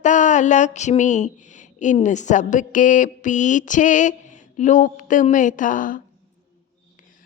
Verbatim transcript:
माता लक्ष्मी इन सब के पीछे लुप्त में था।